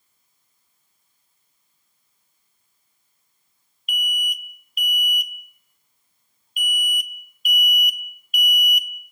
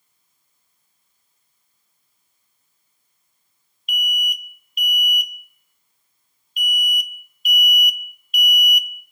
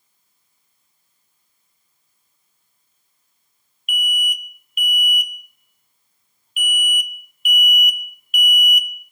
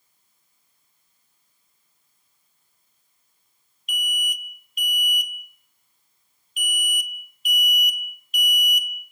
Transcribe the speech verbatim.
(no speech)